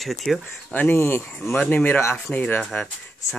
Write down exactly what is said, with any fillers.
थियो अनि मर्ने मेरो आफ्नै रहर।